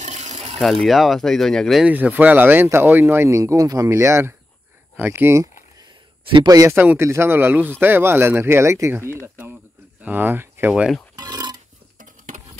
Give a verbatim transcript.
calidad bastante. Y doña Glenny se fue a la venta. Hoy no hay ningún familiar aquí. Sí, pues ya están utilizando la luz ustedes, ¿va? La energía eléctrica. Sí, la estamos utilizando. Ah, qué bueno.